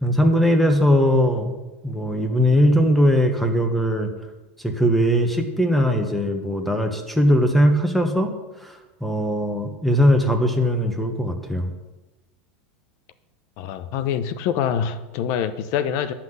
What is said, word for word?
한 삼분의 일에서 뭐 이분의 일 정도의 가격을 이제 그 외에 식비나 이제 뭐 나갈 지출들로 생각하셔서 어, 예산을 잡으시면 좋을 것 같아요. 아, 하긴 숙소가 정말 비싸긴 하죠.